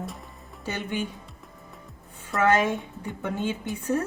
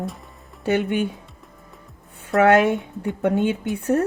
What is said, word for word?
They'll be fry the paneer pieces.